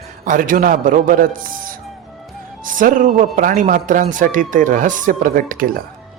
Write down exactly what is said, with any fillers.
अर्जुनाबरोबरच सर्व प्राणीमात्रांसाठी ते रहस्य प्रगट केलं.